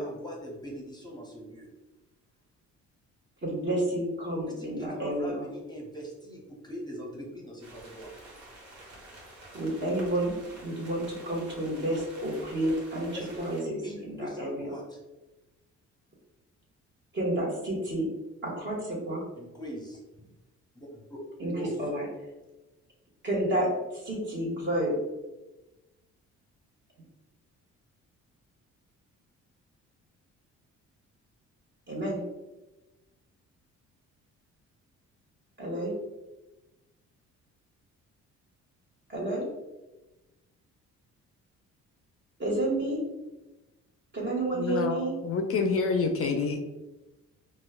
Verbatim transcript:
avoir des bénédictions dans ce lieu. The blessing comes in that area. Investir pour créer des entreprises dans cet endroit. Will anyone would want to come to invest or create enterprises in that area? Can that city apprendre c'est quoi? Increase. Increase, all right. Can that city grow? Amen. Hello? Hello? Is it me? Can anyone hear me? No, we can hear you, Katie.